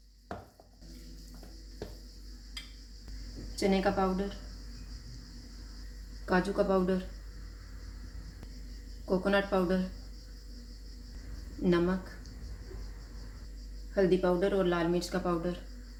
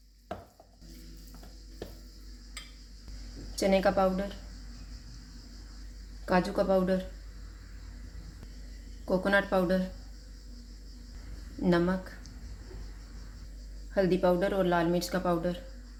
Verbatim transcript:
चने का पाउडर, काजू का पाउडर, कोकोनट पाउडर, नमक, हल्दी पाउडर और लाल मिर्च का पाउडर,